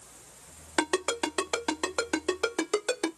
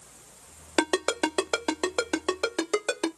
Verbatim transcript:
(no speech)